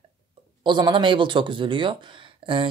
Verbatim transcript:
O zaman da Mabel çok üzülüyor.